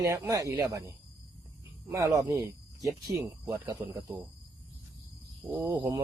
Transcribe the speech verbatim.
เนี่ยมาอีกแล้วบัดนี้มารอบนี้เจ็บชิ่งปวดกระตุนกระตูโอ้ผม